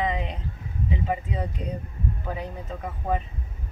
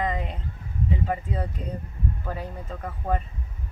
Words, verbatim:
de, del partido que por ahí me toca jugar.